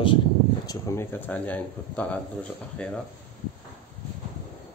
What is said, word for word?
التهميكة تاع العين في الطلعة الدرجة الأخيرة.